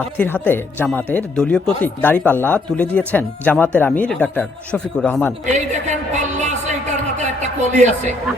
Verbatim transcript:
প্রার্থীর হাতে জামাতের দলীয় প্রতীক দাড়িপাল্লা তুলে দিয়েছেন জামাতের আমির ডাক্তার শফিকুর রহমান। এই দেখেন পাল্লা আছে, এটার মাথায় একটা কলি আছে।